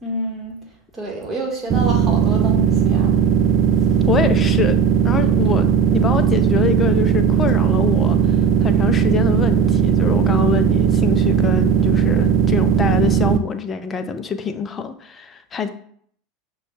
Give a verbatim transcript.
嗯，对，我又学到了好多东西啊。我也是，然后我你帮我解决了一个就是困扰了我很长时间的问题，就是我刚刚问你兴趣跟就是这种带来的消磨之间该怎么去平衡，还